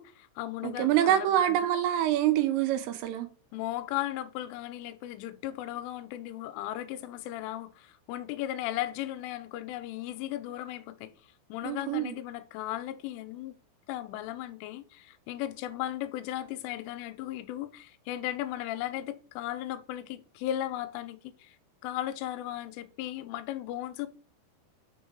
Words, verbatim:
ఆ ఓకే. మునగాకు మునగాకు వాడడం వల్ల వాడడం వల్ల ఏంటి యూజెస్ అసలు? మోకాలు నొప్పులు కానీ, లేకపోతే జుట్టు పొడవుగా ఉంటుంది. ఒ ఆరోగ్య సమస్యలు రావు. ఒంటికి ఏదైనా ఎలర్జీలున్నాయనుకోండి అవి ఈజీగా దూరమైపోతాయి. హుహు. మునగాకనేది మన కాళ్ళకి ఎంత బలమంటే, ఇంకా చెప్పాలంటే గుజరాతీ సైడ్ కానీ అటు, ఇటు ఏంటంటే మనం ఎలాగైతే కాళ్ళు నొప్పులకి, కీళ్ళ వాతానికి, కాళ్ళు చారువ అని చెప్పి మటన్ బోన్స్